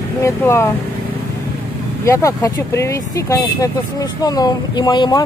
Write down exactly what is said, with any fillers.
Метла. Я так хочу привезти, конечно, это смешно, но и моей маме